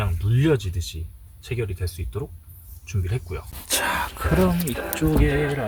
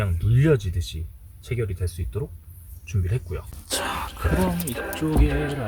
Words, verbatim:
그냥 눌려지듯이 체결이 될 수 있도록 준비를 했고요. 자, 그럼 이쪽에